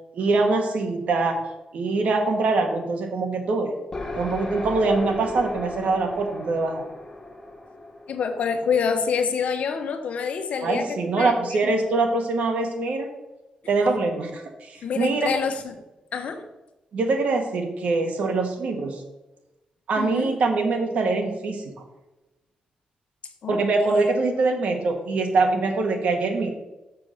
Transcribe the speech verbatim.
ir a una cita, ir a comprar algo, entonces como que tú ves, es un poquito incómodo y a mí me ha pasado que me he cerrado la puerta antes de bajar. Y pues con el cuidado, si he sido yo, ¿no? Tú me dices el Ay, día sí, que no, la, si eres tú la próxima vez, mira, tenemos problemas. Mira, mira entre los... Ajá. Yo te quería decir que sobre los libros, a mí uh-huh. también me gusta leer en físico. Porque okay. me acordé que tú dijiste del metro y, está, y me acordé que ayer mi,